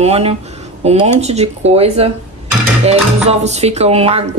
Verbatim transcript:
um monte de coisa. E aí os ovos ficam aguados.